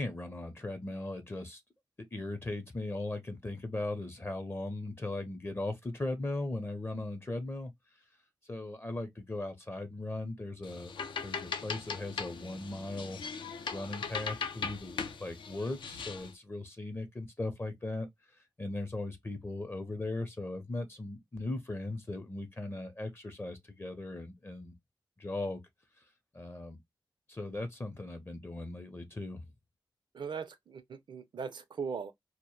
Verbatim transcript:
Can't run on a treadmill, it just it irritates me, all I can think about is how long until I can get off the treadmill when I run on a treadmill. So, I like to go outside and run, there's a there's a place that has a one mile running path through the, like, woods, so it's real scenic and stuff like that, and there's always people over there, so I've met some new friends that we kinda exercise together and and jog, um, so that's something I've been doing lately too. Oh, that's that's cool.